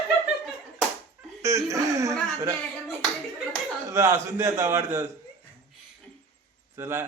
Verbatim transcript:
असून दे आता वाढदिवस. चला